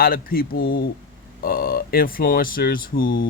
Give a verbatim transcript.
lot of people, uh, influencers who